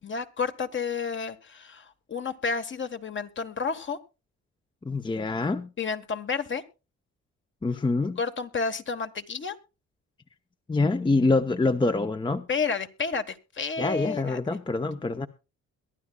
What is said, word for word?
Ya, córtate unos pedacitos de pimentón rojo, Ya. pimentón verde, Ujú. corta un pedacito de mantequilla. Ya. Y los, los dorobos, ¿no? Espérate, espérate, Ya, ya, perdón, espérate. perdón, perdón.